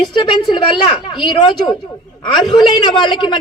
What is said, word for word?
disturbance వల్ల ఈ రోజు అర్హులైన వాళ్ళకి